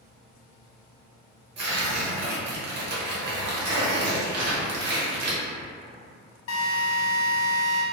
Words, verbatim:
(no speech)